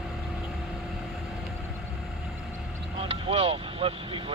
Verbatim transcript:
On twelve, left speed.